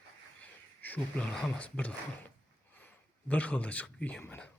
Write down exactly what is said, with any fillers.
Şu uplarni hammasi bir xil. Bir xilda chiqib kelgan mana.